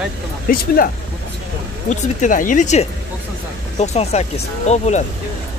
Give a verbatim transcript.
Nechi puldan? o'ttiz bittadan. Yilichi? to'qson sakkiz. Xo'p bo'ladi.